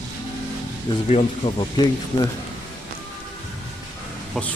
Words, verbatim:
Jest wyjątkowo piękny.